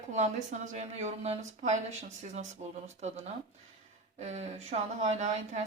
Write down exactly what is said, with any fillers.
kullandıysanız benimle yorumlarınızı paylaşın. Siz nasıl buldunuz tadını? Ee, şu anda hala internet